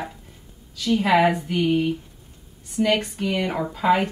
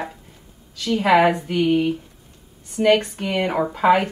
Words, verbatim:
She has the snakeskin or python